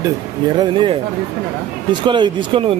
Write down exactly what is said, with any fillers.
ఎర్రది తీసుకోలేదు తీసుకోను